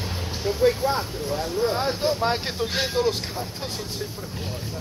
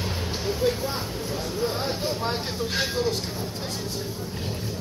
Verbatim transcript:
Con quei quattro, allora, no, ma anche togliendo lo scarto sono sempre fuori.